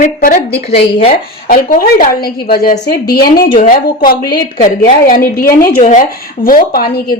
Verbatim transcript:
में परत दिख रही है, अल्कोहल डालने की वजह से डीएनए जो है वो कोगुलेट कर गया, यानी डीएनए जो है वो पानी के